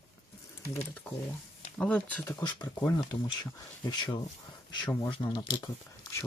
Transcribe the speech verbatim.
додатково. Але це також прикольно, тому що якщо що можна, наприклад,